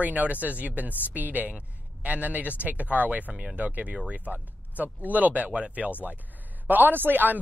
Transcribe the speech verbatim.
notices you've been speeding, and then they just take the car away from you and don't give you a refund. It's a little bit what it feels like. But honestly, I'm